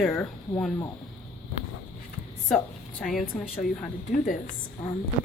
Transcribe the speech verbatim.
There, one mole. So Cheyenne's going to show you how to do this on the